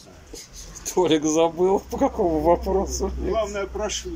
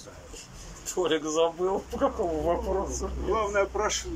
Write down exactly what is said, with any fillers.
Толик забыл, по какому вопросу. Главное, прошу.